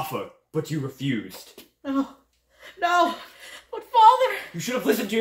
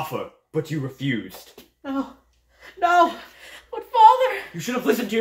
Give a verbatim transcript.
offer, but you refused. No, no, but Father... You should have listened to your